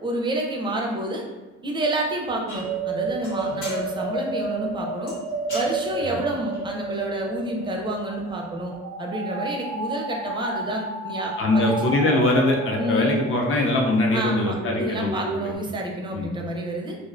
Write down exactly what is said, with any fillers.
ஒரு வேலைக்கு மாறும்போது, இது எல்லாத்தையும் பார்க்கணும். அதாவது அந்த மா நம்மளோட சம்பளம் எவ்வளோன்னு பார்க்கணும். வருஷம் எவ்வளோ நம்மளோட ஊதியம் தருவாங்கன்னு பார்க்கணும். அப்படின்ற மாரி எனக்கு முதல் கட்டமா அதுதான் ஞா அந்த வந்துச்சு. புரிதல் வருது. அடுத்த ம். வேலைக்கு போறன்னா, இதெல்லாம் முன்னாடியே கொஞ்சம் ஆமா. இதெல்லாம் விசாரிக்கணும். பார்க்கணும், விசாரிக்கணும் ம். அப்படின்ற மாரி வருது.